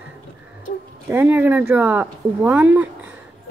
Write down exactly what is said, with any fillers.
Then you're gonna draw one